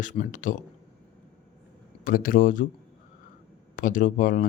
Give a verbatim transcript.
ఇన్వెస్ట్మెంట్తో ప్రతిరోజు పది రూపాయల